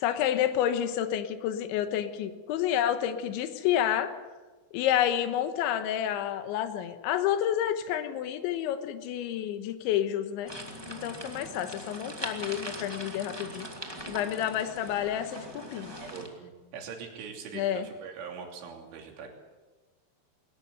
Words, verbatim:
Só que aí depois disso eu tenho que cozinhar, eu tenho que cozinhar, eu tenho que desfiar e aí montar, né, a lasanha. As outras é de carne moída e outra de, de queijos, né? Então fica mais fácil, é só montar mesmo a carne moída rapidinho. Vai me dar mais trabalho é essa de cupim. Essa de queijo seria é. Tipo, uma opção vegetariana?